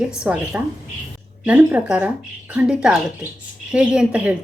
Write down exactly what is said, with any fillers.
ಸ್ವಾಗತ. ನನ್ನ ಪ್ರಕಾರ ಖಂಡಿತ ಆಗುತ್ತೆ. ಹೇಗೆ ಅಂತ ಹೇಳ್ತೀನಿ.